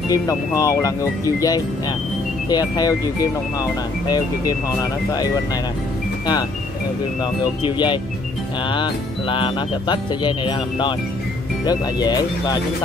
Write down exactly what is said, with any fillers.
kim đồng hồ là ngược chiều dây nè, xe theo chiều kim đồng hồ nè, theo chiều kim đồng hồ là nó xoay quanh này nè ha, ngược, ngược chiều dây à, là nó sẽ tách sợi dây này ra làm đôi, rất là dễ và chúng ta